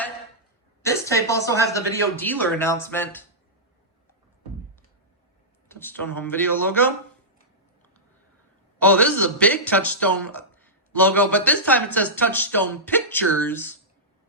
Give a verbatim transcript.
This tape also has the video dealer announcement. Touchstone Home Video logo. Oh, this is a big Touchstone logo, but this time it says Touchstone Pictures.